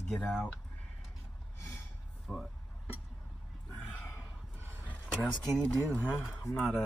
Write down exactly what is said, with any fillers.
get out. But what else can you do, huh? I'm not a